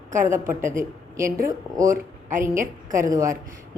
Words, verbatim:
கருதப்பட்டது என்று ஓர் அறிஞர் கருதுவார்.